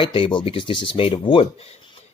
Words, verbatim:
table because this is made of wood.